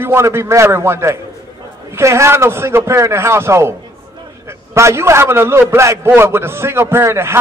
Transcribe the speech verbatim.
You want to be married one day. You can't have no single parent in the household. By you having a little black boy with a single parent in the house,